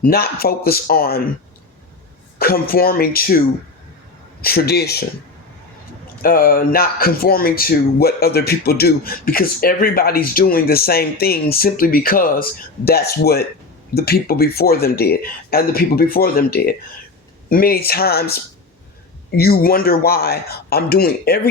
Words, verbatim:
not focus on conforming to tradition, uh, not conforming to what other people do, because everybody's doing the same thing simply because that's what the people before them did and the people before them did. Many times you wonder why I'm doing everything